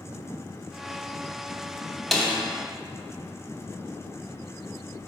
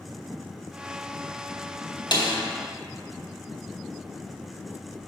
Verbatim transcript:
(no speech)